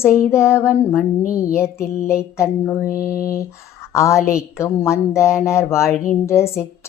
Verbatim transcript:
செய்தவன் மன்னிய தில்லை தன்னுள் ஆலைக்கும் மந்தனர் வாழ்கின்ற சிற்ற